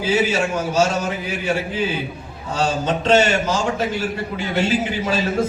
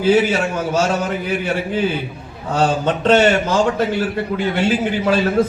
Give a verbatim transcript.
ஏறி இறங்குவாங்க, வார வாரம் ஏறி இறங்கி மற்ற மாவட்டங்களில் இருக்கக்கூடிய வெள்ளிங்கிரி மலையிலிருந்து